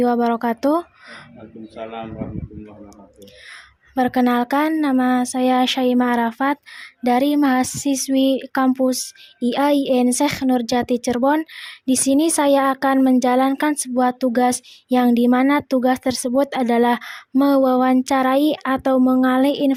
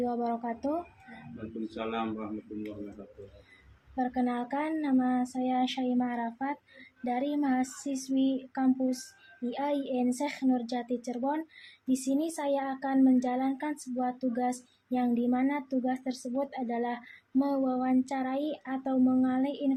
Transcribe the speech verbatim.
wabarakatuh. Waalaikumsalam warahmatullahi wabarakatuh. Perkenalkan, nama saya Syaimah Arafat dari mahasiswi kampus I A I N Syekh Nurjati Cirebon. Di sini saya akan menjalankan sebuah tugas yang dimana tugas tersebut adalah mewawancarai atau mengalih informasi